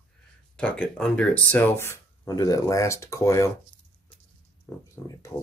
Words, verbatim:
tuck it under itself, under that last coil. Oops, let me pull